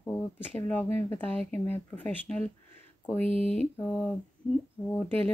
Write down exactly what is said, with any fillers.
आपको पिछले व्लॉग में भी बताया कि मैं प्रोफेशनल कोई वो टेलर